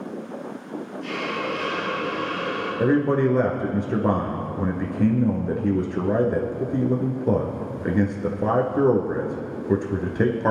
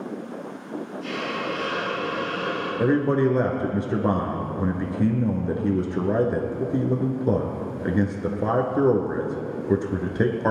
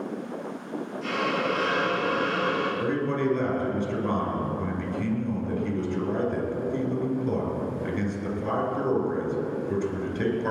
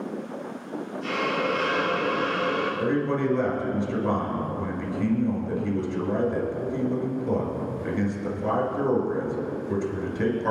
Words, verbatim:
Everybody laughed at Mister Bond when it became known that he was to ride that pokey-looking plug against the five thoroughbreds which were to take part